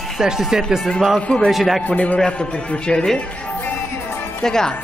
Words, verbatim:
Să știți, sunteți malku, već je neko neverovatno priključenje. Така,